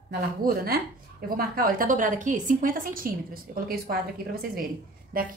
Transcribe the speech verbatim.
na largura, né? Eu vou marcar, ó, ele tá dobrado aqui cinquenta centímetros. Eu coloquei o esquadro aqui pra vocês verem. Daqui